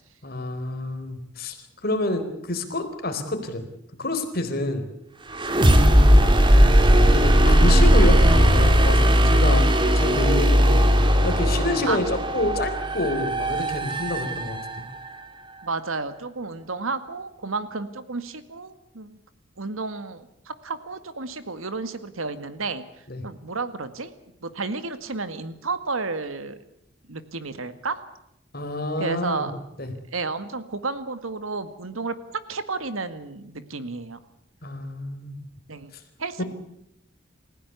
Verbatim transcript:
아, 그러면 그 스쿼트, 아, 스쿼트래. 크로스핏은 안 쉬고 이렇게 제가 저도 이렇게 쉬는 시간이 아, 적고 짧고 막 이렇게 한다고 했던 것 같은데. 맞아요. 조금 운동하고, 그만큼 조금 쉬고, 음, 운동 확 하고, 조금 쉬고, 이런 식으로 되어 있는데, 네. 음, 뭐라 그러지? 뭐, 달리기로 치면 인터벌 느낌이랄까? 그래서, 아, 네. 예, 엄청 고강도로 운동을 팍 해버리는 느낌이에요. 아, 네. 헬스, 보-